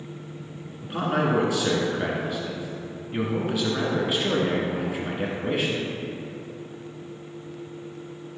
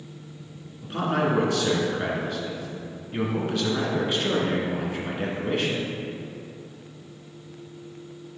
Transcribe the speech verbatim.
"Upon my word, sir," cried Elizabeth, "your hope is a rather extraordinary one after my declaration."